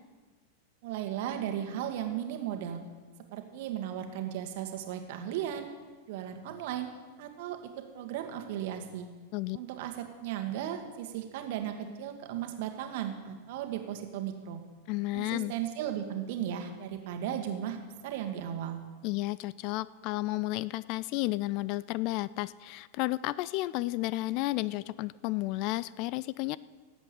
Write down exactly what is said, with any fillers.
Mulailah dari hal yang minim modal, seperti menawarkan jasa sesuai keahlian, jualan online, atau ikut program afiliasi. Logis. Untuk aset penyangga, sisihkan dana kecil ke emas batangan atau deposito mikro. Aman. Konsistensi lebih penting ya daripada jumlah besar yang di awal. Iya, cocok. Kalau mau mulai investasi dengan modal terbatas, produk apa sih yang paling sederhana dan cocok untuk pemula supaya resikonya